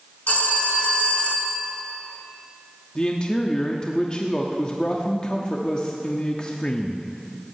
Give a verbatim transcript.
The interior into which he looked was rough and comfortless in the extreme.